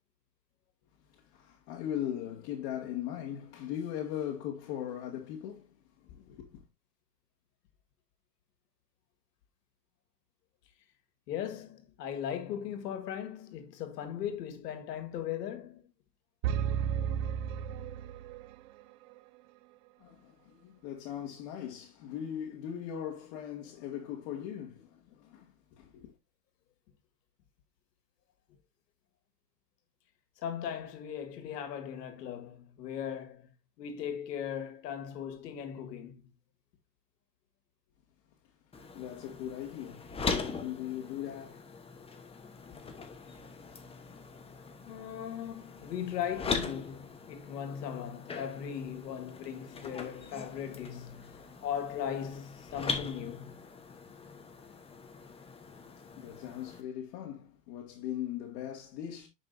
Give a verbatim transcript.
I will uh, keep that in mind. Do you ever cook for other people? Yes, I like cooking for friends. It's a fun way to spend time together. That sounds nice. Do you, do your friends ever cook for you? Sometimes we actually have a dinner club where we take care turns hosting and cooking. That's a good idea. Do you do that? We try to do it once a month. Everyone brings their favorite dish or tries something new. That sounds really fun. What's been the best dish